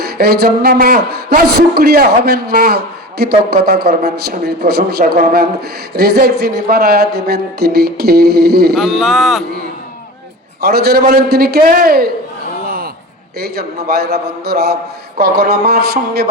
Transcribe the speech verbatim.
এই জন্য মা শুকরিয়া হবেন না, কৃতজ্ঞতা করবেন, স্বামীর প্রশংসা করবেন। রিজিক যিনি বাড়ায়া দিবেন তিনি কে? আল্লাহ। আরো জোরে বলেন তিনি কে? আল্লাহ। এই জন্য ভাইরা বন্ধুরা, কখনো মার সঙ্গে